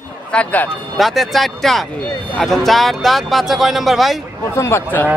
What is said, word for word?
চার দাঁত, দাঁতের চারটা। আচ্ছা চার দাঁত, বাচ্চা কয় নাম্বার ভাই? প্রথম বাচ্চা।